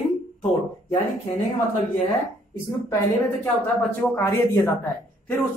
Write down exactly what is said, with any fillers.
thought, यानी कहने का मतलब यह है इसमें पहले में तो क्या होता है, बच्चे को कार्य दिया जाता है, फिर उस